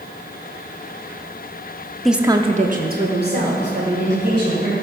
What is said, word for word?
These contradictions were themselves but an indication